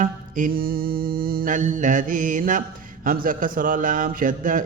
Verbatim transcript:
إن الذين همزة كسر لام شدة